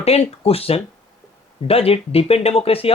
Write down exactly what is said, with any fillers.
tenth question, does it depend democracy